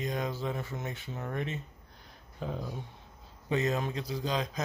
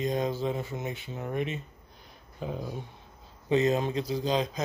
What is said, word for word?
He has that information already. Um, but yeah, I'm gonna get this guy